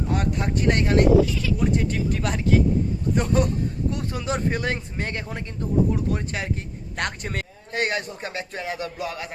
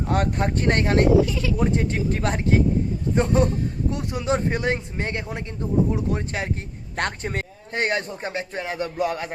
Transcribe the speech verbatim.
আর থাকছি না এখানে, বৃষ্টি পড়ছে টিপ টিপ আর কি। তো খুব সুন্দর ফিলিংস, মেঘ এখনো কিন্তু হুড় হুড় করছে আর কি, ডাকছে মেঘ। Hey guys, welcome back to another vlog.